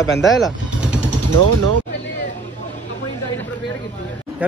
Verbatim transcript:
ਪੈਂਦਾ ਇਹਲਾ ਨੋ ਨੋ ਪਹਿਲੇ ਆਪਣੀ ਡਾਈਟ ਪ੍ਰਿਪੇਅਰ ਕੀਤੀ ਹੈ।